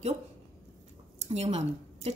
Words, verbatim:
chút, nhưng mà cái